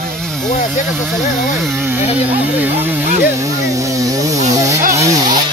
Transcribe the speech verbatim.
Güey, así que se acelera, güey.